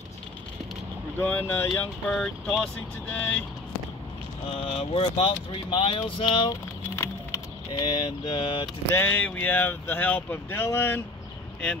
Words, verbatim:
We're going uh, young bird tossing today. Uh, we're about three miles out. And uh, today we have the help of Dylan and